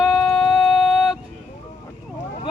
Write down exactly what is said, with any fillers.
(no speech)